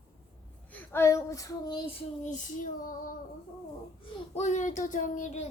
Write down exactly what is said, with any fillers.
아이고, 정희 심이 싫어. 오늘도 정희를